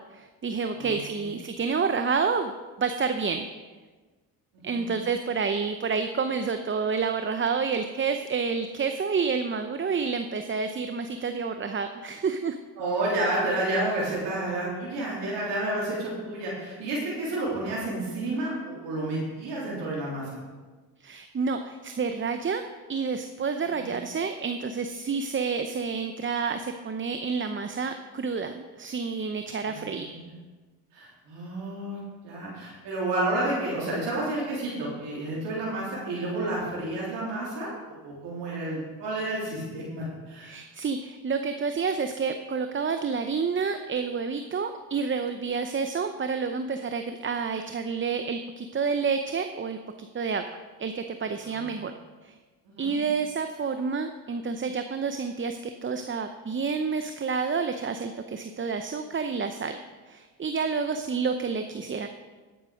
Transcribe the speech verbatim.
Dije: "Okey, si si tiene aborrajado, va a estar bien". Entonces, por ahí por ahí comenzó todo, el aborrajado y el ques el queso y el maduro, y le empecé a decir masitas de aborrajado. Oh, ya, ya ya la receta era tuya, ya era ya la habías hecho tuya. ¿Y este queso lo ponías encima o lo metías dentro de la masa? No, se raya y después de rallarse, entonces sí se se entra se pone en la masa cruda, sin echar a freír. Oh, ya. Pero a la hora de que, o sea, echabas el quesito, eh, dentro de la masa y luego la freías la masa, ¿o cómo era el cuál era el sistema? Sí, lo que tú hacías es que colocabas la harina, el huevito y revolvías eso para luego empezar a agre a echarle el poquito de leche o el poquito de agua, el que te parecía mejor. Y Mm. de esa forma, entonces ya cuando sentías que todo estaba bien mezclado, le echabas el toquecito de azúcar y la sal. Y ya luego sí lo que le quisieran.